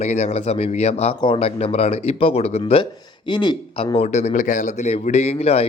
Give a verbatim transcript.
അല്ലെങ്കിൽ ഞങ്ങളെ സമീപിക്കാം. ആ കോൺടാക്ട് നമ്പറാണ് ഇപ്പോൾ കൊടുക്കുന്നത്. ഇനി അങ്ങോട്ട് നിങ്ങൾ കേരളത്തിൽ എവിടെയെങ്കിലും ആയി